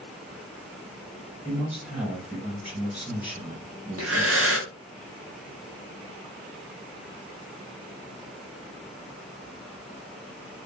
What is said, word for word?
You must have the unction of sunshine within.